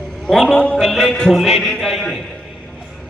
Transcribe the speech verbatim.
ਉਹਨੂੰ ਕੱਲੇ ਛੋਲੇ ਨਹੀਂ ਚਾਹੀਦੇ,